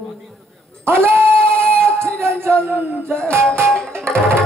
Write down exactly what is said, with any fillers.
अलख निरंजन जय।